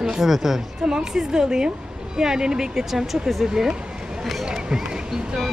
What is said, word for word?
Evet evet. Tamam siz de alayım. Diğerlerini bekleteceğim. Çok özür dilerim.